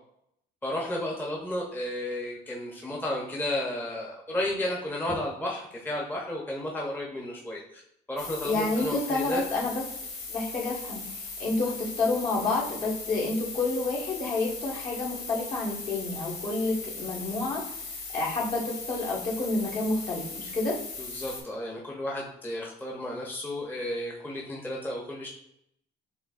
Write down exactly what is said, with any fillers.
فرُحنا بقى طلبنا آآ كان في مطعم كده قريب يعني كنا نقعد على البحر، كافيه على البحر وكان المطعم قريب منه شوية، فرُحنا طلبنا يعني أنتم الطبق استنى بس ده أنا بس محتاجة أفهم، أنتم هتفطروا مع بعض بس أنتم كل واحد هيفطر حاجة مختلفة عن التاني، أو كل ك مجموعة آآ حابة تفطر أو تاكل من مكان مختلف، مش كده؟ بالضبط آه، يعني كل واحد اختار مع نفسه آآ كل اتنين، تلاتة أو كل ش